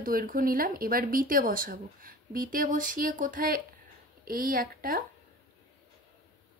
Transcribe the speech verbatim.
দৈর্ঘ্য নিলাম। এবার বিতে বসাবো। বিতে বসিয়ে কোথায় এই একটা